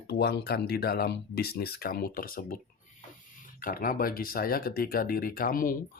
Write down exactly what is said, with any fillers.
tuangkan di dalam bisnis kamu tersebut. Karena bagi saya ketika diri kamu